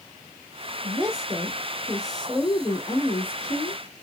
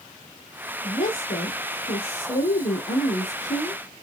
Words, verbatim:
This step will slay the enemy's king